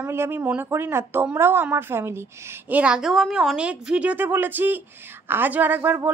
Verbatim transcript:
Family আমি মনে করি না, তোমরাও আমার ফ্যামিলি। এর আগেও আমি অনেক ভিডিওতে বলেছি, আজও আরেকবার বল